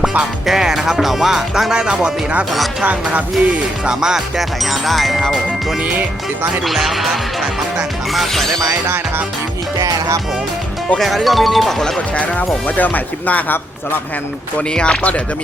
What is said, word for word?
ปรับแก้นะครับแต่ว่าตั้งได้ตามปกตินะครับสำหรับช่างนะครับที่สามารถแก้ไขงานได้นะครับผมตัวนี้ติดตั้งให้ดูแล้วนะครับใส่ปั๊มแต่งสามารถใส่ได้ไหมได้นะครับมีวิธีแก้นะครับผมโอเคครับที่ชอบคลิปนี้ฝากกดไลค์กดแชร์นะครับผมไว้เจอใหม่คลิปหน้าครับสำหรับแฮนด์ตัวนี้ครับก็เดี๋ยวจะมี